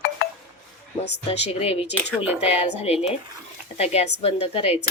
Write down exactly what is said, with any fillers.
मस्त असे ग्रेव्हीचे छोले तयार झालेले आहेत. आता गॅस बंद करायचा.